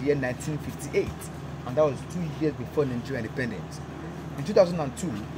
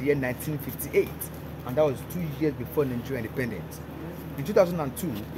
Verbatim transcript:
year nineteen fifty-eight, and that was two years before Nigerian independence. In two thousand two,